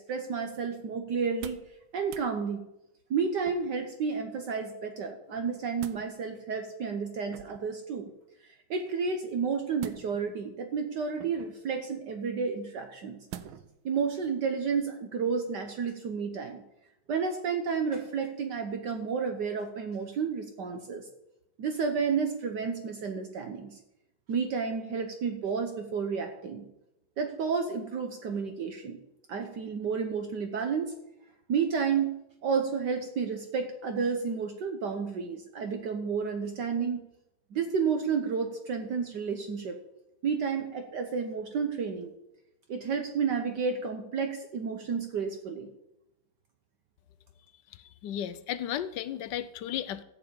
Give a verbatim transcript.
express myself more clearly and calmly. Me time helps me emphasize better. Understanding myself helps me understand others too. It creates emotional maturity. That maturity reflects in everyday interactions. Emotional intelligence grows naturally through me time. When I spend time reflecting, I become more aware of my emotional responses. This awareness prevents misunderstandings. Me time helps me pause before reacting. That pause improves communication. I feel more emotionally balanced. Me time also helps me respect others' emotional boundaries. I become more understanding. This emotional growth strengthens relationship. Me time acts as an emotional training. It helps me navigate complex emotions gracefully. Yes, and one thing that I truly